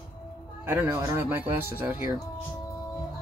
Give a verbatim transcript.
I don't know. I don't have my glasses out here.